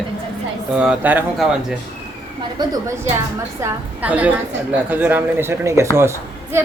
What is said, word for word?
તો તારે શું ખાવાનું છે? મારે બધું ભજીયા મરસા કાંદા એટલે ખજૂર આમલીની ચટણી કે સોસ?